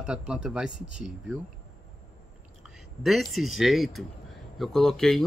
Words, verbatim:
a planta vai sentir, viu? Desse jeito, eu coloquei